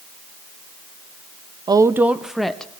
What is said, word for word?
Oh, don't fret.